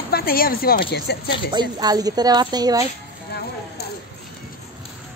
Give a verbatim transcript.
Bate aí, você vai bater. Alligator é bate aí, vai.